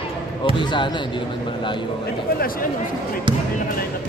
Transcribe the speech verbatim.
Okay sana, hindi naman malayo. Ito pala, si ano, si Tweet, hindi naka-line up.